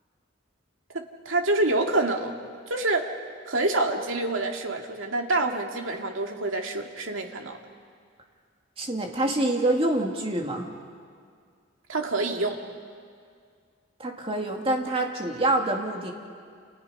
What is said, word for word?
它它就是有可能，就是很小的几率会在室外出现，但大部分基本上都是会在室室内看到的。室内，它是一个用具吗？它可以用，它可以用，但它主要的目的